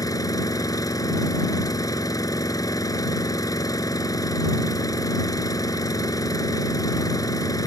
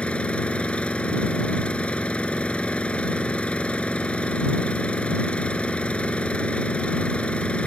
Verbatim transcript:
(no speech)